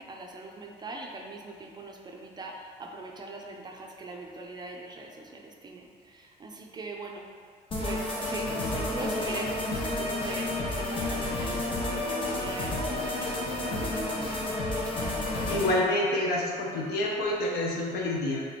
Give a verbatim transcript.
a la salud mental y que al mismo tiempo nos permita aprovechar las ventajas que la virtualidad y las redes sociales tienen. Así que bueno, igualmente, gracias por tu tiempo y te deseo un feliz día.